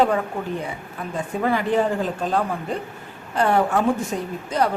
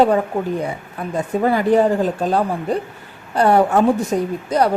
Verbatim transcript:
வரக்கூடிய அந்த சிவனடியார்களுக்கெல்லாம் வந்து அமுது செய்வித்து அவர்